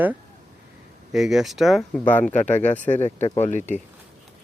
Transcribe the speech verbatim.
এই গাছটা বান কাটা গাছের একটা কোয়ালিটি।